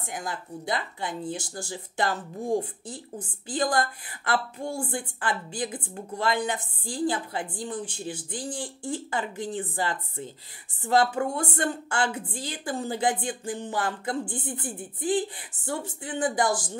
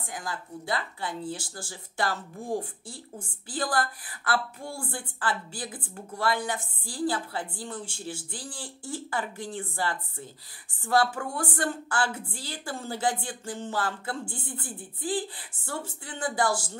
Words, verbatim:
Она куда? Конечно же, в Тамбов. И успела оползать, оббегать буквально все необходимые учреждения и организации с вопросом, а где это многодетным мамкам десяти детей, собственно, должны